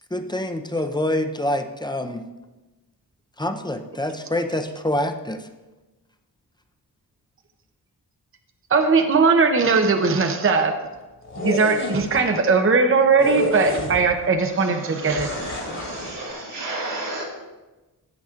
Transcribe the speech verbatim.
good thing to avoid like um, conflict. That's great. That's proactive. Oh, I mean, Milan already knows it was messed up. He's already, he's kind of over it already, but I I just wanted to get it